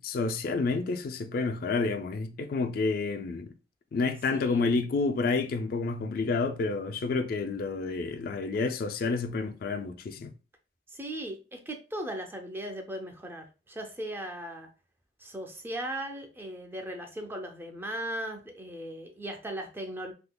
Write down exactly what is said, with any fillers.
Socialmente eso se puede mejorar, digamos. Es, es como que mm, no es tanto como el Sí, I Q por ahí, que es un poco más complicado, pero yo creo que lo de las habilidades sociales se puede mejorar muchísimo. sí, es que todas las habilidades se pueden mejorar, ya sea social, eh, de relación con los demás, eh, y hasta las tecnologías.